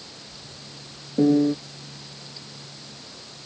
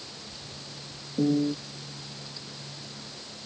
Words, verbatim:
(no speech)